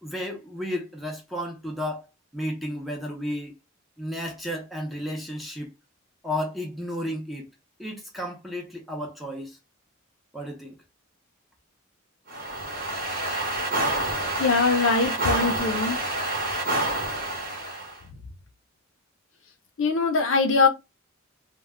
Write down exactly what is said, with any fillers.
way we respond to the meeting, whether we nurture and relationship or ignoring it. It's completely our choice. What do you think? Yeah, right point, you know. You know, the idea